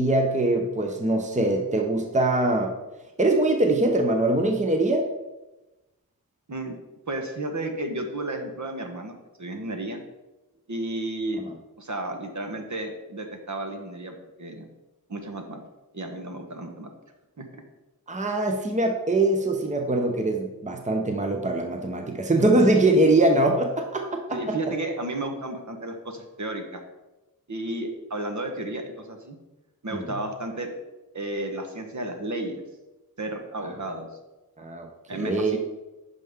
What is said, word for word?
Ya que, pues, no sé, te gusta... Eres muy inteligente, hermano. ¿Alguna ingeniería? Mm, Pues fíjate que yo tuve el ejemplo de mi hermano, que estudió ingeniería, Ajá. y, o sea, literalmente detestaba la ingeniería porque muchas matemáticas, y a mí no me gustan las matemáticas. Ah, sí me, ac- eso sí me acuerdo que eres bastante malo para las matemáticas. Entonces, ingeniería no. Sí, fíjate que a mí me gustan bastante las cosas teóricas, y hablando de teoría y cosas así, me gustaba Ujú. bastante eh, la ciencia de las leyes, ser Ah, abogados. ah, ok. Eh, me fascina.